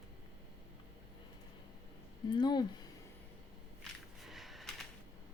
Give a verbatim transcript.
Ну,